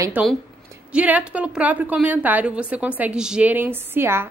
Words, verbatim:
Então, direto pelo próprio comentário, você consegue gerenciar